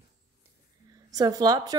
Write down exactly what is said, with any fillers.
So flop